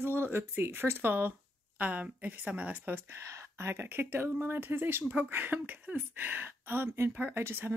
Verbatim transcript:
a little oopsie. First of all, um, if you saw my last post, I got kicked out of the monetization program because um, in part I just haven't